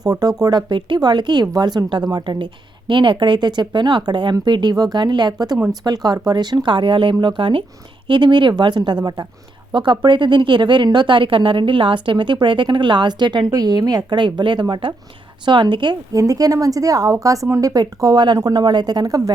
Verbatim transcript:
Photo కూడా పెట్టి వాళ్ళకి ఇవ్వాల్సి ఉంటుంది అన్నమాట అండి. నేను ఎక్కడైతే చెప్పానో అక్కడ ఎంపీడీఓ కానీ లేకపోతే మున్సిపల్ కార్పొరేషన్ కార్యాలయంలో కానీ ఇది మీరు ఇవ్వాల్సి ఉంటుంది అన్నమాట. ఒకప్పుడైతే దీనికి ఇరవై రెండో తారీఖు అన్నారండి లాస్ట్ టైం అయితే. ఇప్పుడైతే కనుక లాస్ట్ డేట్ అంటూ ఏమీ ఎక్కడ ఇవ్వలేదన్నమాట. సో అందుకే ఎందుకైనా మంచిది అవకాశం ఉండి పెట్టుకోవాలనుకున్న వాళ్ళైతే కనుక